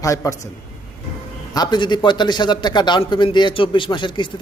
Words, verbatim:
Five percent. আপনি যদি পঁয়তাল্লিশ হাজার টাকা ডাউন পেমেন্ট দিয়ে চব্বিশ মাসের কিস্তিতে